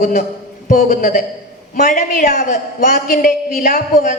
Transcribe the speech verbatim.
പോകുന്നത്. മഴമിഴാവ് വാക്കിന്റെ വിലാപ്പുകൾ